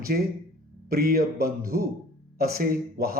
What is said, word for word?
जे प्रिय बंधू असे वहा